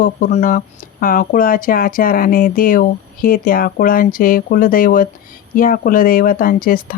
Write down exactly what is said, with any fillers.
पूर्ण कुळाच्या आचाराने देव हे त्या कुळांचे कुलदैवत, या कुलदैवतांचे स्थान